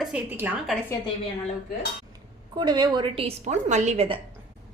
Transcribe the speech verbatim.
சேர்த்திக்கலாம் கடைசியாக தேவையான அளவுக்கு. கூடவே ஒரு டீஸ்பூன் மல்லி விதை.